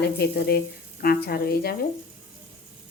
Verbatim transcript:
ভেতরে কাঁচা রয়ে যাবে।